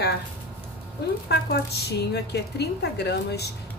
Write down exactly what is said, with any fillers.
Um pacotinho, aqui é trinta gramas